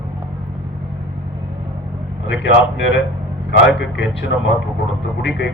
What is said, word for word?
ಅದಕ್ಕೆ ಆತ್ಮೀಯರೇ, ಕಾಯಕಕ್ಕೆ ಹೆಚ್ಚಿನ ಮಹತ್ವ ಕೊಡುವಂತ ಗುಡಿ ಕೈ